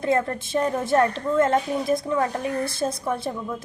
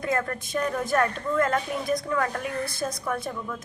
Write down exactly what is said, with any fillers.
ప్రియ ప్రతిష రోజు అరటి పువ్వు ఎలా క్లీన్ చేసుకుని వంటలు యూజ్ చేసుకోవాలో చెప్పబోతున్నాను.